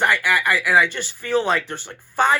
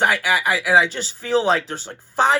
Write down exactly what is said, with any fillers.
I, I, and I just feel like there's like five